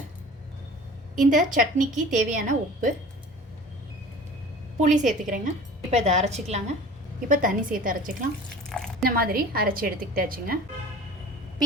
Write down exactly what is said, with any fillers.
இந்த சட்னிக்கு தேவையான உப்பு, புளி சேர்த்துக்கிறேங்க. இப்போ இதை அரைச்சிக்கலாங்க. இப்போ தண்ணி சேர்த்து அரைச்சிக்கலாம். இந்த மாதிரி அரைச்சி எடுத்துக்கிட்டாச்சுங்க.